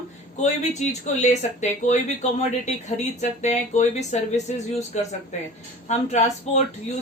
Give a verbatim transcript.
कोई भी चीज को ले सकते हैं, कोई भी कमोडिटी खरीद सकते हैं, कोई भी सर्विसेज यूज कर सकते हैं, हम ट्रांसपोर्ट यूज